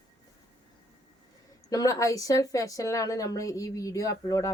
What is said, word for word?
നമ്മൾ ഐഷൽ ഫാഷനിലാണ് നമ്മൾ ഈ വീഡിയോ അപ്ലോഡ്